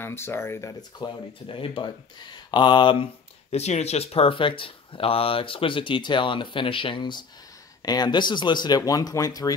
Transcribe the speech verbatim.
I'm sorry that it's cloudy today, but um, this unit's just perfect. Uh, exquisite detail on the finishings. And this is listed at one point three